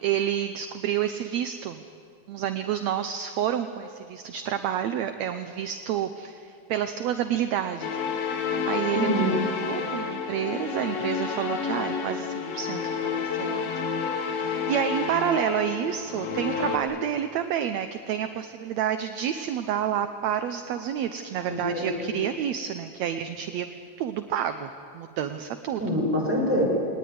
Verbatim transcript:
ele descobriu esse visto. Uns amigos nossos foram com esse visto de trabalho, é, é um visto pelas suas habilidades. Aí ele entrou com a empresa, a empresa falou que ah, é quase cem por cento. E aí, em paralelo a isso, tem o trabalho dele também, né? Que tem a possibilidade de se mudar lá para os Estados Unidos, que na verdade eu queria isso, né? Que aí a gente iria tudo pago, mudança, tudo. Com certeza.